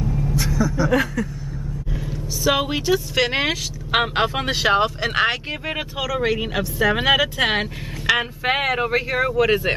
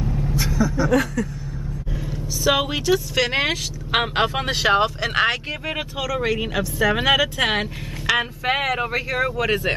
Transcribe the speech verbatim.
So we just finished um, Elf on the Shelf, and I give it a total rating of seven out of ten. And Fed over here, what is it?